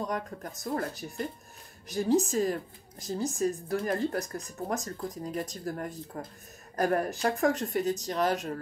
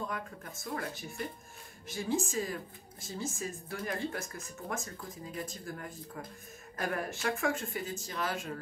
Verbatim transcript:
oracle perso là que j'ai fait, j'ai mis ces j'ai mis ces données à lui parce que c'est pour moi c'est le côté négatif de ma vie quoi. Eh ben, chaque fois que je fais des tirages